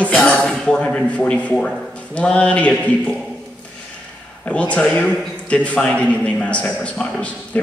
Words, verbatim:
two thousand four hundred forty-four. Plenty of people. I will tell you, didn't find any lame-ass hypersmoggers.